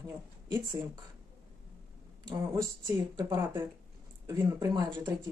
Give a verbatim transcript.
і цинк. Ось ці препарати він приймає вже третій